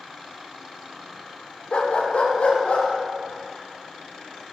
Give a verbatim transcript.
(no speech)